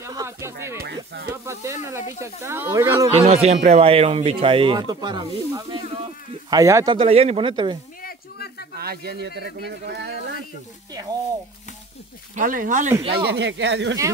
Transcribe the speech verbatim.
Aquí así, yo paterno la bicha acá. Y no siempre va a ir un bicho ahí. Allá está la Jenny, ponete, ve. Ah, Jenny, yo te recomiendo que vayas adelante. Jale, jale. La Jenny queda de último.